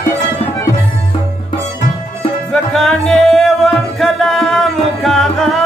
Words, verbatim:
زکانه وم کلام و کاغذ